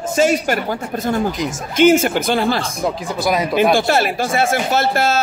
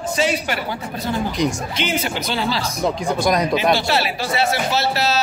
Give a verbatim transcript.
Seis, pero ¿cuántas personas más? quince. quince personas más. No, quince personas en total. En total, entonces hacen falta...